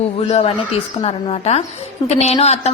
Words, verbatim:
పువ్వులు అవన్నీ తీసుకున్నారనమాట. ఇంకా నేను అత్త